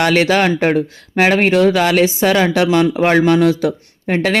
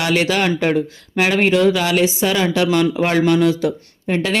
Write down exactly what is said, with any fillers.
రాలేదా అంటాడు. మేడం ఈరోజు రాలేదు సార్ అంటారు మన వాళ్ళు మనోజ్తో. వెంటనే